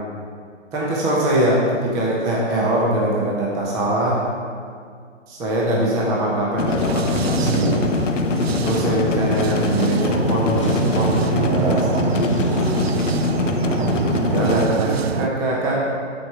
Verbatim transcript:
Kan kesel saya ketika e error gara-gara data salah, saya nggak bisa ngapa-ngapain dari aplikasi. Terus saya kayak